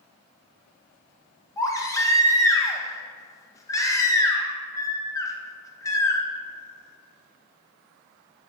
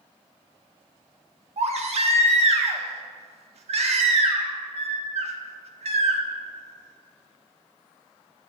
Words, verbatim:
(no speech)